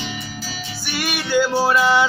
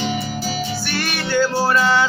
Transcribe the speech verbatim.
Si demorar